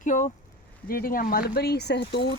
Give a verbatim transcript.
ਜਿਹੜੀਆਂ ਮਲਬਰੀ ਸਹਿਤੂਤ